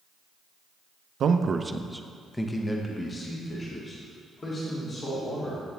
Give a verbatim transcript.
Some persons, thinking them to be sea fishes, place them in salt water